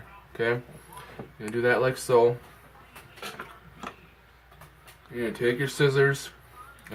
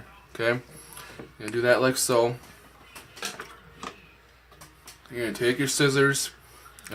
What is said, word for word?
Okay, you're gonna do that like so. You're gonna take your scissors